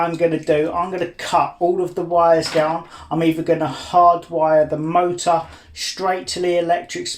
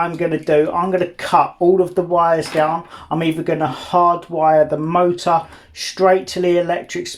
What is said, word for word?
I'm going to do, I'm going to cut all of the wires down. I'm either going to hardwire the motor straight to the electrics